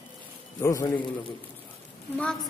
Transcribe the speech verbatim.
Zor fani bola.